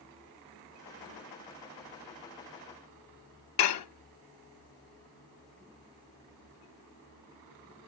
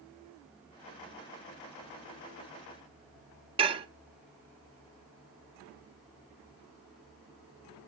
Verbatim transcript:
(no speech)